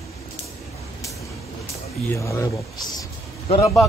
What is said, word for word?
ये आ रहा है वापस।